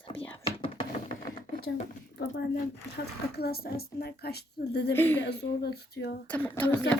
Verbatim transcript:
Tabii yavrum. Hocam babaannem akıl hastanesinden kaçtı. Dedemi de zorla tutuyor. Tamam tamam yavrum.